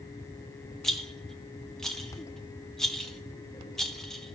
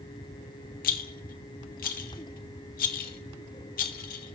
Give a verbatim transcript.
(no speech)